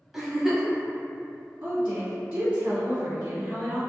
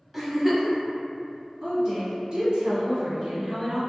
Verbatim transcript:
Oh, Dick, do tell over again how it all